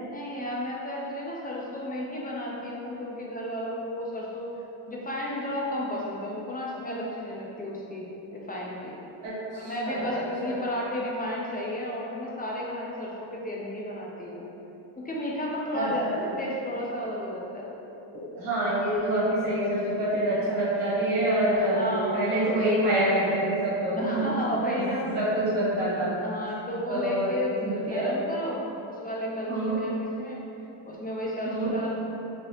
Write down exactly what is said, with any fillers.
नहीं यार, मैं तो एक्चुअली ना सरसों में ही बनाती हूँ, क्योंकि घर वालों को वो सरसों रिफाइंड थोड़ा कम पसंद है उनको ना, स्मेल अच्छी नहीं लगती उसकी, रिफाइंड की। तो मैं भी अच्छा बस पूरी अच्छा। पराठे रिफाइंड सही है, और तो मैं सारे खाने सरसों के तेल में ही बनाती हूँ, क्योंकि मीठापन थोड़ा आ जाता है ना, टेस्ट थोड़ा सा अलग हो जाता है। हाँ, ये तो बात भी सही, सरसों का तेल अच्छा लगता भी है, और घर हाँ। पहले तो वही खाया करते थे सब लोग। हाँ वही ना। जिससे सब कुछ बनता था। हाँ तो वो तो लेके ठीक है। गरम करो उस वाले कलछी हम्म में, इसमें उसमें वही सरसों हम्म। डालो।